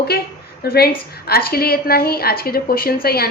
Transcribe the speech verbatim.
Okay तो friends आज के लिए इतना ही। आज के जो क्वेश्चन है